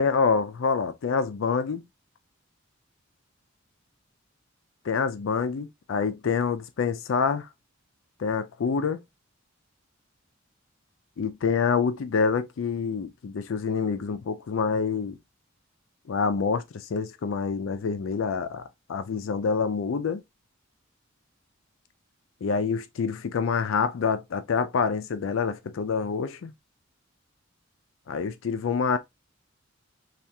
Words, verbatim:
Tem, ó, vou falar, tem as bang, tem as bang, aí tem o dispensar, tem a cura e tem a ult dela que, que deixa os inimigos um pouco mais, mais à mostra, assim, eles ficam mais, mais vermelhos, a, a visão dela muda. E aí os tiros ficam mais rápido, a- até a aparência dela, ela fica toda roxa. Aí os tiros vão mais.